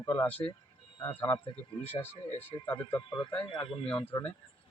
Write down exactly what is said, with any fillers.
দমকল আসে, থানার থেকে পুলিশ আসে, এসে তাদের তৎপরতায় আগুন নিয়ন্ত্রণে